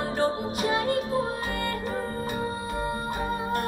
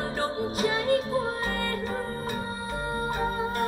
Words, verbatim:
đổ cháy quê hương.